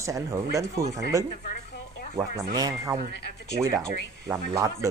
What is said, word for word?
sẽ ảnh hưởng đến phương thẳng đứng hoặc nằm ngang hông của quỹ đạo, làm lệch được